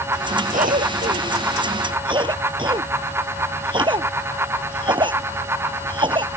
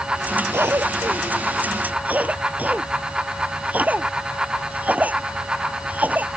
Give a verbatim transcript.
(no speech)